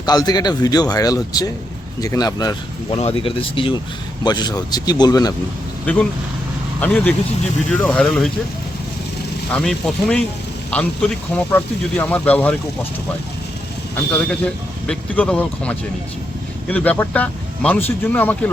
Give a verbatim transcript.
কাল থেকে একটা ভিডিও ভাইরাল হচ্ছে যেখানে আপনার বন আধিকারিকদের কিছু বচসা হচ্ছে, কি বলবেন আপনি? দেখুন, আমিও দেখেছি যে ভিডিওটা ভাইরাল হয়েছে। আমি প্রথমেই আন্তরিক ক্ষমাপ্রার্থী যদি আমার ব্যবহারে কেউ কষ্ট পায়, আমি তাদের কাছে ব্যক্তিগতভাবে ক্ষমা চেয়ে নিচ্ছি। কিন্তু ব্যাপারটা মানুষের জন্য আমাকে